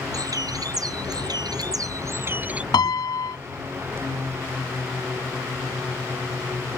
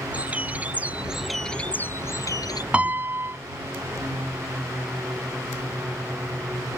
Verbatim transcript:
(no speech)